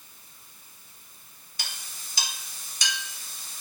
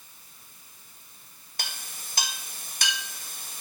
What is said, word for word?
(no speech)